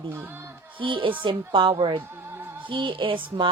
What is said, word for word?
He is empowered. He is